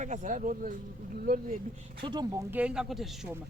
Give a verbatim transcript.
akazara lori sotombongenga kote zvishoma